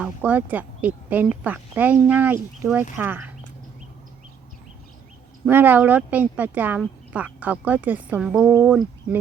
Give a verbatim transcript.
เราก็จะปิดเป็นฝักได้ง่ายอีกด้วยค่ะเมื่อเรารดเป็นประจำฝักเขาก็จะสมบูรณ์